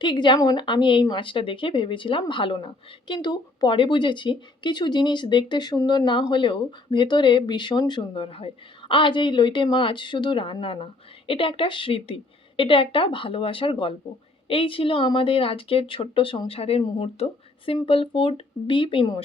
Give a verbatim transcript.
ঠিক যেমন আমি এই মাছটা দেখে ভেবেছিলাম ভালো না, কিন্তু পরে বুঝেছি কিছু জিনিস দেখতে সুন্দর না হলেও ভেতরে ভীষণ সুন্দর হয়। আজ এই লইটে মাছ শুধু রান্না না, এটা একটা স্মৃতি, এটা একটা ভালোবাসার গল্প। এই ছিল আমাদের আজকের ছোট্ট সংসারের মুহূর্ত, সিম্পল ফুড, ডিপ ইমোশন।